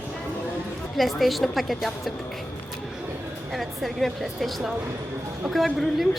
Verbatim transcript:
PlayStation'ı paket yaptırdık. Evet, sevgilime PlayStation aldım. O kadar gururluyum ki